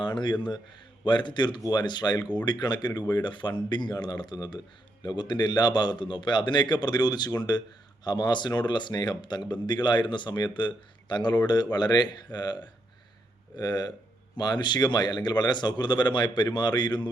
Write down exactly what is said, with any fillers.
ആണ് എന്ന് വരുത്തി തീർത്തു പോകാൻ ഇസ്രായേൽ കോടിക്കണക്കിന് രൂപയുടെ ഫണ്ടിംഗ് ആണ് നടത്തുന്നത് ലോകത്തിൻ്റെ എല്ലാ ഭാഗത്തു നിന്നും. അപ്പോൾ അതിനെയൊക്കെ പ്രതിരോധിച്ചുകൊണ്ട് ഹമാസിനോടുള്ള സ്നേഹം, തങ്ങൾ ബന്ദികളായിരുന്ന സമയത്ത് തങ്ങളോട് വളരെ മാനുഷികമായി അല്ലെങ്കിൽ വളരെ സൗഹൃദപരമായി പെരുമാറിയിരുന്നു